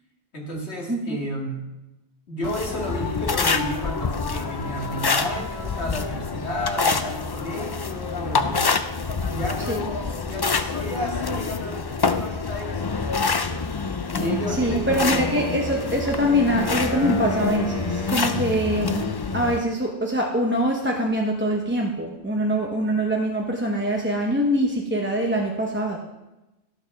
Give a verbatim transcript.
Entonces, eh, yo eso lo viví, pero lo viví cuando tenía veinte años, estaba en la universidad, estaba en el colegio, ya, sí. Ya la historia hace, sí, pero mira que eso, eso, también, eso también pasa a veces, como que a veces, o sea, uno está cambiando todo el tiempo, uno no, uno no es la misma persona de hace años, ni siquiera del año pasado.